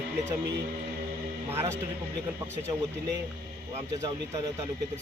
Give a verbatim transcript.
मी Maharashtra Republican पक्षाच्या वतीने आमच्या जावली तालुक्यातील